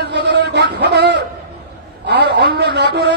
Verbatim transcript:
আর অন্য নাটোরের